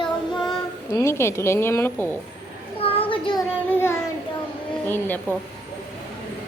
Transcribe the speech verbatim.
ഇനി കേട്ടില്ല, ഇനി നമ്മൾ പോവും. ഇല്ല പോ.